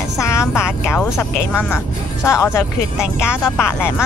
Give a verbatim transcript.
三百九十幾蚊啊，所以我就決定加多百零蚊。